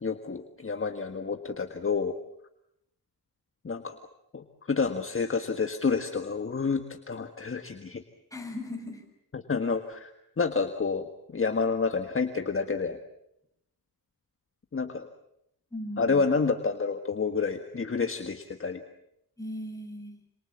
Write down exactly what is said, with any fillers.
よく山には登ってたけど、なんかこう、普段の生活でストレスとかうーっと溜まってる時に、あの、なんかこう、山の中に入っていくだけで、なんか、うあれはん。何だったんだろうと思うぐらいリフレッシュできてたり、ええ。